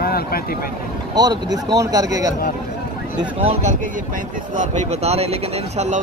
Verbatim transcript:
पैंतीस पैंतीस और डिस्काउंट करके कर डिस्काउंट करके ये पैंतीस हज़ार भाई बता रहे हैं, लेकिन इंशाल्लाह